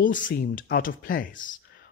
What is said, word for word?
all seemed out of place,